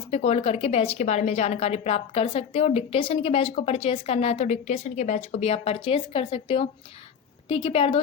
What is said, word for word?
पे कॉल करके बैच के बारे में जानकारी प्राप्त कर सकते हो। डिक्टेशन के बैच को परचेज़ करना है तो डिक्टेशन के बैच को भी आप परचेज़ कर सकते हो। ठीक है प्यार दोस्तों।